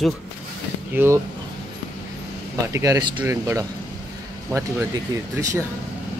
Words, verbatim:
यो भाटिका रेस्टुरेन्टबाट माथिबाट देखिएको दृश्य